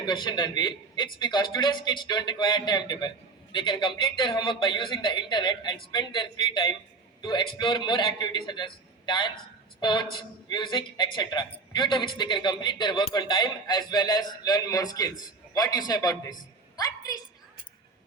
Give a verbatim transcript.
Question Ranveer. It's because today's kids don't require timetable. They can complete their homework by using the internet and spend their free time to explore more activities such as dance, sports, music, et cetera. Due to which they can complete their work on time as well as learn more skills. What do you say about this? But Krishna,